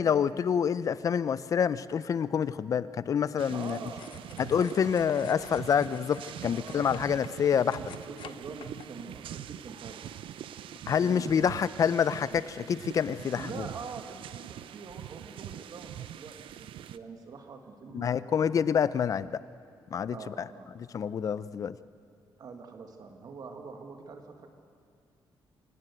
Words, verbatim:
لو قلت له ايه الافلام المؤثره مش هتقول فيلم كوميدي، خد بالك، هتقول مثلا هتقول فيلم اسف على الازعاج بالظبط، كان بيتكلم على حاجه نفسيه بحته. هل مش بيضحك؟ هل ما ضحككش؟ اكيد في كام اف يضحكوك. ما هي الكوميديا دي بقى اتمنعت بقى، ما عادتش بقى ما عادتش موجوده خالص دلوقتي. اه لا خلاص، هو هو هو كده عارف